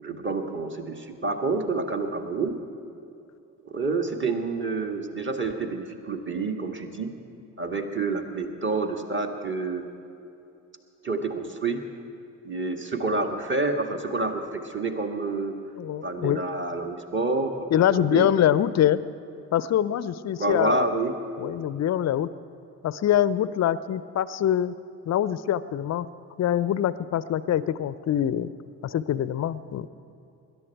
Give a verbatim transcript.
Je ne peux pas me prononcer dessus. Par contre, la canne au Cameroun, euh, c'était une, déjà ça a été bénéfique pour le pays, comme tu dis, avec euh, la pléthore de stades euh, qui ont été construits. Et ce qu'on a refait, enfin ce qu'on a réfectionné comme euh, oui. à l'Omnisport. Et là, j'oubliais même la route, hein, parce que moi je suis ici bah, à. Voilà, oui, oui j'oubliais même la route. Parce qu'il y a une route là qui passe, là où je suis actuellement, il y a une route là qui passe là qui a été construite à cet événement.